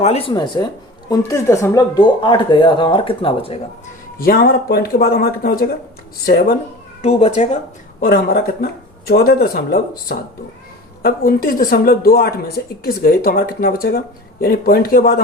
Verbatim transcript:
चालीस में से उनतीस दशमलव दो आठ गया था, हमारा कितना बचेगा। यहाँ हमारा पॉइंट के बाद हमारा कितना बचेगा, सेवन टू बचेगा और हमारा कितना चौदह दशमलव सात दो। अब उनतीस दशमलव दो आठ में से इक्कीस गए तो हमारा कितना बचेगा, यानी पॉइंट के बाद